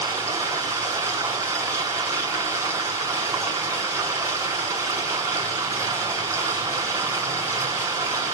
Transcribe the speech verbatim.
(no speech)